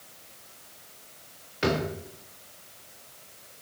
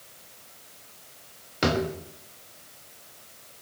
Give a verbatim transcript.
(no speech)